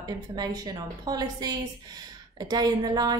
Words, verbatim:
information on policies, a day in the life